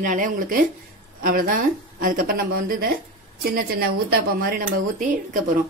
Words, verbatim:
இதனாலே உங்களுக்கு அவ்வளவுதான். அதுக்கப்புறம் நம்ம வந்து இதை சின்ன சின்ன ஊத்தாப்பம் மாதிரி நம்ம ஊத்தி எடுக்க போறோம்.